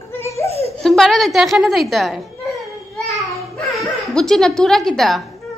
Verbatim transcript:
তুমি বাড়া যাইতা এখানে যাইতা বুঝছি না তোরা কিতা